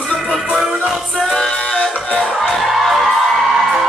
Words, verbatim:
Pod twoją nocę!